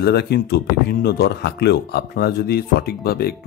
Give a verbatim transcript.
ছেলেরা কিন্তু বিভিন্ন দর হাঁকলেও আপনারা যদি সঠিকভাবে একটু